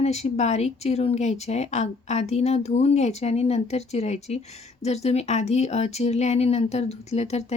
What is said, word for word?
अशी बारीक चिरून घ्यायची आहे. आ आधी ना धुवून घ्यायची आणि नंतर चिरायची. जर तुम्ही आधी चिरले आणि नंतर धुतले तर